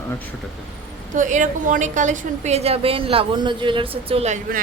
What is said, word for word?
আটশো টাকা। তো এরকম অনেক কালেকশন পেয়ে যাবেন লাবণ্য জুয়েলার্সে, চলে আসবেন।